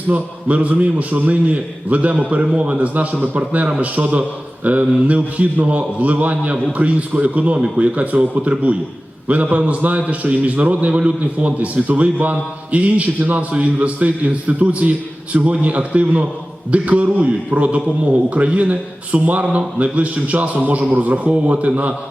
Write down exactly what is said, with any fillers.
Ми розуміємо, що нині ведемо перемовини з нашими партнерами щодо е, необхідного вливання в українську економіку, яка цього потребує. Ви, напевно, знаєте, що і Міжнародний валютний фонд, і Світовий банк, і інші фінансові інституції сьогодні активно декларують про допомогу Україні. Сумарно найближчим часом можемо розраховувати на